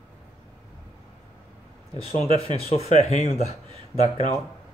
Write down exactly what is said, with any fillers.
Eu sou um defensor ferrenho da, da,